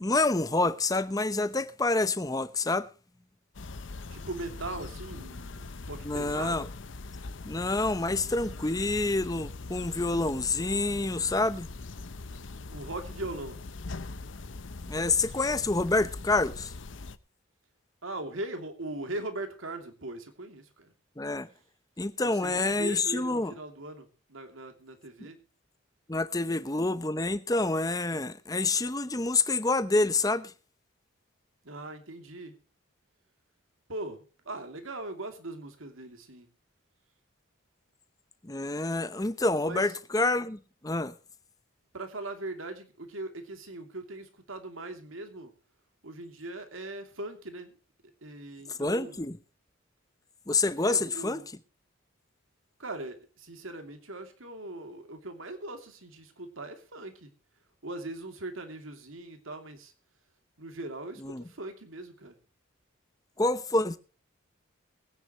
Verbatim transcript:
Não é um rock, sabe? Mas até que parece um rock, sabe? Tipo metal, assim? Não, não, mais tranquilo, com um violãozinho, sabe? Um rock violão. É, você conhece o Roberto Carlos? Ah, o rei, o rei Roberto Carlos. Pô, esse eu conheço, cara. É. Então, é estilo... No final do ano, na, na, na T V. Na T V Globo, né? Então, é, é estilo de música igual a dele, sabe? Ah, entendi. Pô, ah, legal, eu gosto das músicas dele, sim. É, então, Mas, Roberto Carlos... Ah. Pra falar a verdade, o que, é que assim, o que eu tenho escutado mais mesmo, hoje em dia, é funk, né? E, funk? Você gosta de funk? Cara, sinceramente, eu acho que eu, o que eu mais gosto assim, de escutar é funk. Ou às vezes um sertanejozinho e tal, mas no geral eu escuto hum. funk mesmo, cara. Qual funk